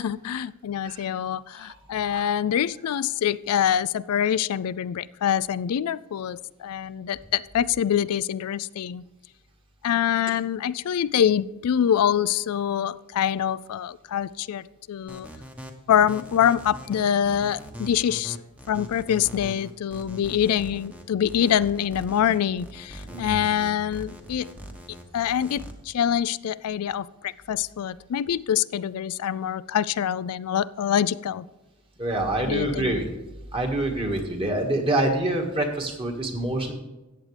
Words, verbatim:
안녕하세요. And there is no strict uh, separation between breakfast and dinner foods, and that, that flexibility is interesting. And actually, they do also kind of uh, culture to warm warm up the dishes from previous day to be eating to be eaten in the morning, and it uh, and it challenged the idea of breakfast food. Maybe those categories are more cultural than lo- logical. Yeah, I What do do you think? agree. I do agree with you. The, the, the idea of breakfast food is more